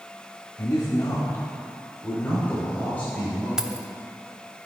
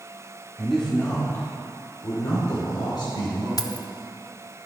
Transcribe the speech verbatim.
And if not, would not the loss be more?